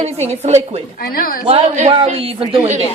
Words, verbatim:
Anything, it's liquid. I know. Why, why are we even doing that?